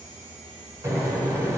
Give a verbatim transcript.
(no speech)